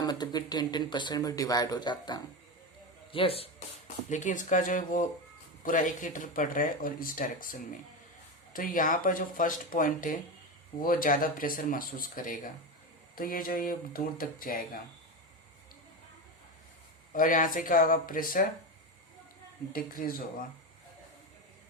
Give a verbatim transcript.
मतलब कि ten ten percent में डिवाइड हो जाता है। यस, लेकिन इसका जो है वो पूरा एक ही तरफ पड़ रहा है और इस डायरेक्शन में। तो यहाँ पर जो फर्स्ट पॉइंट है वो ज़्यादा प्रेशर महसूस करेगा, तो ये जो ये दूर तक जाएगा और यहाँ से क्या होगा, प्रेशर डिक्रीज होगा।